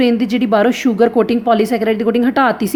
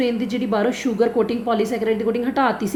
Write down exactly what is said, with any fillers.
ਇਹਦੀ ਜਿਹੜੀ ਬਾਹਰੋਂ ਸ਼ੂਗਰ ਕੋਟਿੰਗ ਪੋਲੀਸੈਕਰਾਈਡ ਦੀ ਕੋਟਿੰਗ ਹਟਾਤੀ ਸੀ